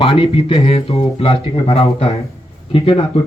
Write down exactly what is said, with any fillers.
पानी पीते हैं तो प्लास्टिक में भरा होता है, ठीक है ना, तो